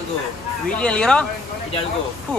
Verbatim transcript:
William Lira, Hidalgo.